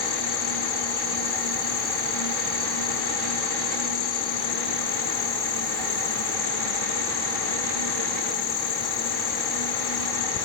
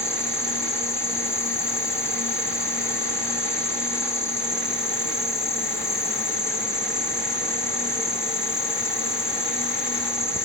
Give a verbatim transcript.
(no speech)